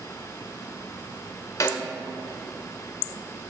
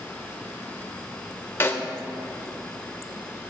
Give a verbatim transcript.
(no speech)